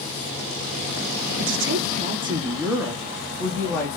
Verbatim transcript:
To take cats into Europe would be like